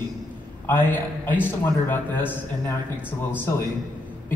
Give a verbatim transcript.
I, I used to wonder about this, and now I think it's a little silly.